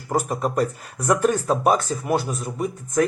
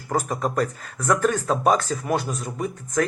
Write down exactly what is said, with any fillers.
Просто капець. За триста баксів можна зробити цей